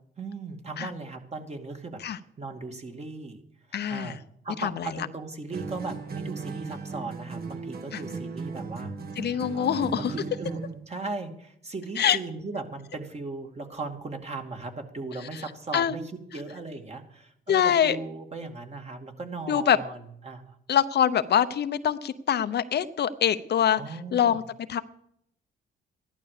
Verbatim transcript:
อืม ทั้งค่วัะ นเลยครับ ตอนเย็นก็คือแบบค่ะ นอนดูซีรีส์ อา อ่า เอไมา่พทอ ำอะไรแล้ว เอาตรง ๆ ซีรีส์ก็แบบไม่ดูซีรีส์ซับซ้อนนะครับ บางทีก็ค่ดูะ ซีรีส์แบบว่า ซีรีส์โง่ ๆ บางทีก็ดู ใช่ ซีรีส์จีนที่แบบมันเป็นฟีลละครคุณธรรมอะครับ แบบดูแล้วไม่ซับซ้อเน ไม่ออ คิดเยอะ อะไรอย่างเงี้ย เอใชอ แบบดู่ ไปอย่างงั้นน่ะครับ แล้วก็นอดูแบบน อา ละครแบบว่าที่ไม่ต้องคิดตามว่า เอ๊ะ ตัวเอกตัวอ๋รองจะอ ไปทำ